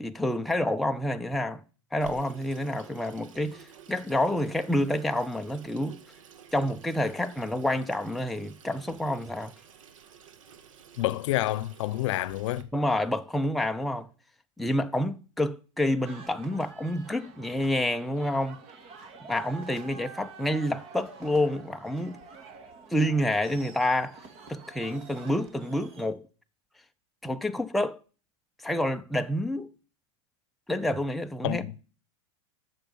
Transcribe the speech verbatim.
Thì thường thái độ của ông sẽ là như thế nào? Thái độ của ông sẽ như thế nào khi mà một cái gắt gối của người khác đưa tới cho ông mà nó, kiểu, trong một cái thời khắc mà nó quan trọng nữa thì cảm xúc của ông sao? Bực chứ ông, không muốn làm luôn á. Đúng rồi, bực không muốn làm, đúng hông? Vậy mà ổng cực kỳ bình tĩnh và ổng rất nhẹ nhàng luôn hông? Và ổng tìm cái giải pháp ngay lập tức luôn, và ổng liên hệ cho người ta, thực hiện từng bước, từng bước một. Trời, cái khúc đó phải gọi là đỉnh, đến giờ tui nghĩ là tui vẫn thét. Ông